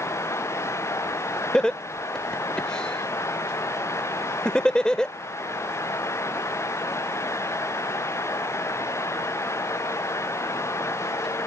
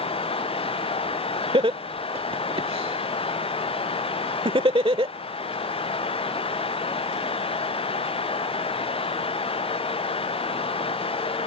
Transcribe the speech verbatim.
(no speech)